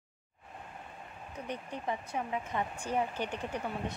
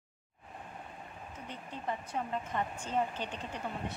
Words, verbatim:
তো দেখতেই পাচ্ছ আমরা খাচ্ছি আর খেতে খেতে তোমাদের